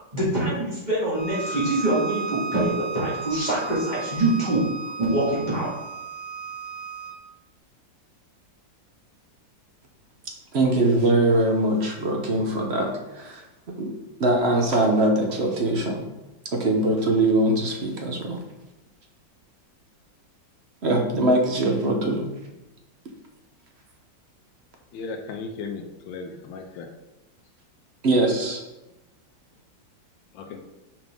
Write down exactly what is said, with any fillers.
The time you spend on Netflix, if you are willing to pay the price to sacrifice, you too will walk in power. Thank you very, very much, Bro King, for that that answer and that exhortation. Okay, Bro Tolu, you want to speak as well? Yeah, the mic is yours, Bro Tolu. Yeah, can you hear me clearly? Am I clear? Yes. Okay.